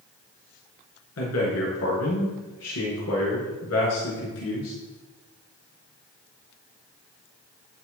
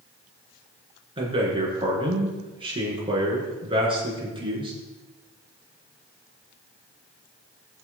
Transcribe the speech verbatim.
"I beg your pardon?" she inquired, vastly confused.